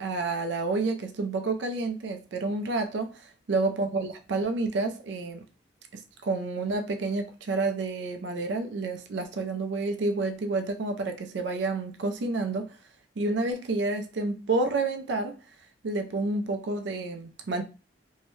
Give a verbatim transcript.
a la olla que esté un poco caliente, espero un rato, luego pongo las palomitas eh, es- con una pequeña cuchara de madera, les, la estoy dando vuelta y vuelta y vuelta como para que se vayan cocinando y una vez que ya estén por reventar, le pongo un poco de mantequilla